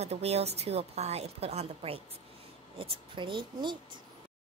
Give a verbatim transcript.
for the wheels to apply and put on the brakes. It's pretty neat.